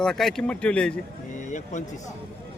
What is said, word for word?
दादा काय किंमत ठेवली याची? एक पंचवीस.